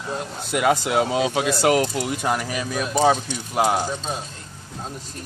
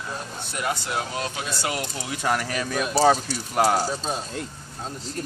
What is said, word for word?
Shit, I sell motherfucking soul food. You trying to hand me a barbecue fly?